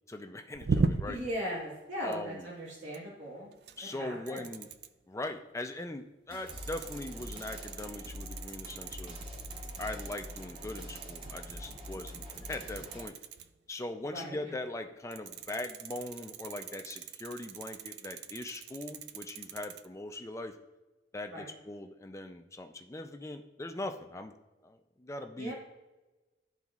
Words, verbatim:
took advantage of it, right? Yeah, yeah, um, that's understandable. So when, right, as in, I definitely was an academic to a degree in the sense of I liked doing good in school. I just wasn't at that point. So once right. you get that like kind of backbone or like that security blanket that is school, which you've had for most of your life, that right. gets pulled, and then something significant. There's nothing. I'm I gotta be. Yep.